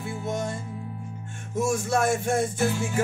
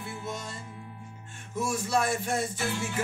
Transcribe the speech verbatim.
everyone whose life has just begun.